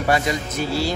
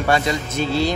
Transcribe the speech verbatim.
Panjal Jigi